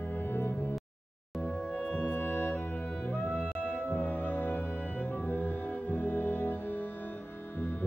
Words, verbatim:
(no speech)